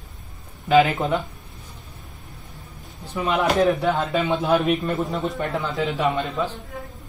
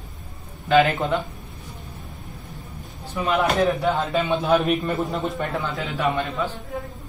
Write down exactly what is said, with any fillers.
Direct वाला। इसमें माल आते रहता है हर टाइम, मतलब हर वीक में कुछ ना कुछ पैटर्न आते रहता है हमारे पास।